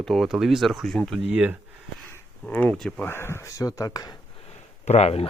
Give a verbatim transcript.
того телевізора, хоч він тут є. Ну, типа, все так правильно.